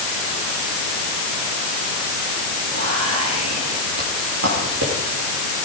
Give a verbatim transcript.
white.